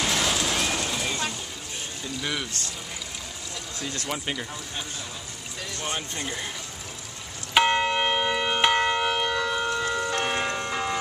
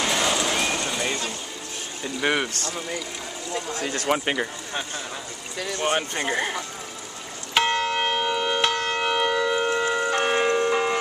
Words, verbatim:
Amazing. It moves. See, just one finger. One finger.